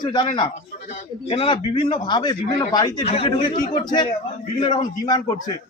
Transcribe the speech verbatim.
জানে না, এনারা বিভিন্ন ভাবে বিভিন্ন বাড়িতে ঢুকে ঢুকে কি করছে, বিভিন্ন রকম ডিমান্ড করছে।